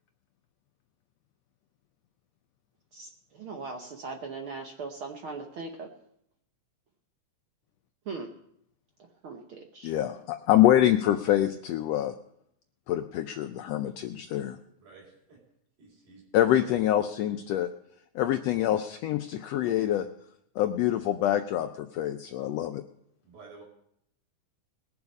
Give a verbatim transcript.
It's been a while since I've been in Nashville, so I'm trying to think of, hmm, the Hermitage. Yeah, I- I'm waiting for Faith to uh, put a picture of the Hermitage there. Right. He's, he's Everything else seems to everything else seems to create a, a beautiful backdrop for Faith, so I love it. By the way,